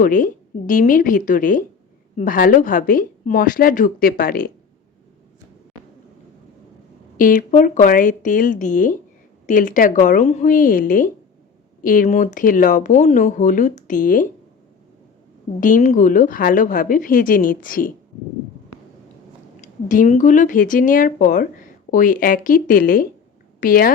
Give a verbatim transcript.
করে ডিমের ভিতরে ভালোভাবে মশলা ঢুকতে পারে। এরপর কড়াইয়ে তেল দিয়ে তেলটা গরম হয়ে এলে এর মধ্যে লবণ ও হলুদ দিয়ে ডিমগুলো ভালোভাবে ভেজে নিচ্ছি। ডিমগুলো ভেজে নেওয়ার পর ওই একই তেলে পেঁয়াজ